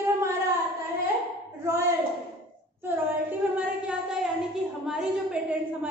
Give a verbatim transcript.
हमारा आता है रॉयल्टी। तो रॉयल्टी में हमारे क्या आता है, यानी कि हमारी जो पेटेंट्स हमारे